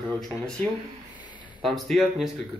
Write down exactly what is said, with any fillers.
Короче, уносил. Там стоят несколько